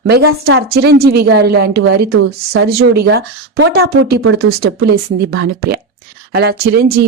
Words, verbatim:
Megastar Chiranjeevi గారి లాంటి వారితో సరిజోడిగా పోటాపోటీ పడుతూ స్టెప్పులేసింది భానుప్రియ. అలా చిరంజీవి